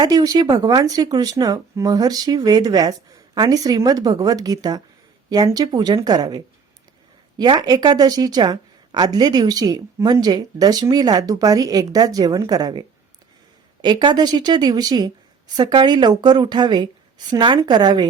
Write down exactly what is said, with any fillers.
त्या दिवशी भगवान श्रीकृष्ण, महर्षी वेदव्यास आणि श्रीमद भगवद्गीता यांचे पूजन करावे. या एकादशीच्या आदले दिवशी म्हणजे दशमीला दुपारी एकदाच जेवण करावे. एकादशीच्या दिवशी सकाळी लवकर उठावे, स्नान करावे